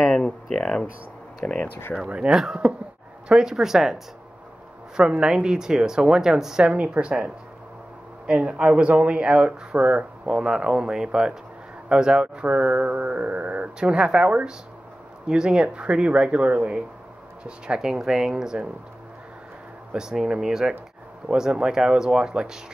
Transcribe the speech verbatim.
And yeah, I'm just gonna answer Cheryl right now. twenty-two percent from ninety-two, so it went down seventy percent. And I was only out for, well, not only, but I was out for two and a half hours, using it pretty regularly, just checking things and listening to music. It wasn't like I was watching, like,